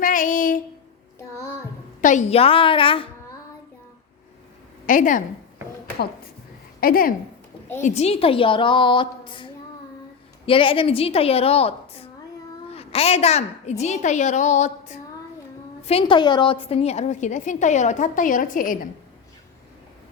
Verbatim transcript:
معي طيارة. ادم حط ادم اديني طيارات. يلا ادم اديني طيارات. ادم اديني طيارات. فين طيارات؟ استني اقرب كده. فين طيارات؟ هات طيارات يا ادم.